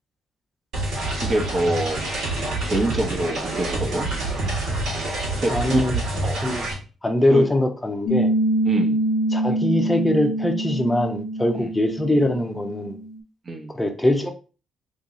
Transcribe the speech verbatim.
그게 더 개인적으로 느껴지거든. 나는 그 반대로 음. 생각하는 게 음. 자기 세계를 펼치지만 결국 음. 예술이라는 거는 음. 그래 대중